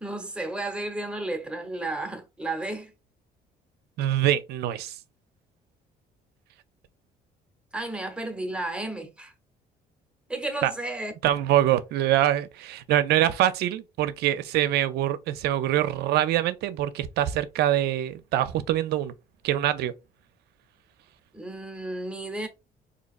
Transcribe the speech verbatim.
No sé, voy a seguir dando letras. La, la D. D no es. Ay, no, ya perdí la M. Es que no Ta- sé. Tampoco. La- No, no era fácil porque se me ocur- se me ocurrió rápidamente porque está cerca de... Estaba justo viendo uno, que era un atrio. Mm, ni idea.